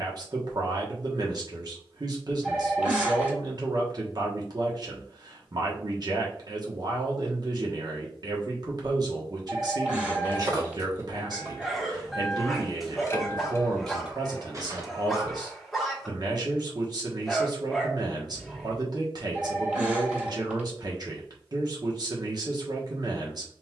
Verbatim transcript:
Perhaps the pride of the ministers, whose business was seldom interrupted by reflection, might reject as wild and visionary every proposal which exceeded the measure of their capacity, and deviated from the forms and precedents of office. The measures which Synesius recommends are the dictates of a bold and generous patriot. The measures which Synesius recommends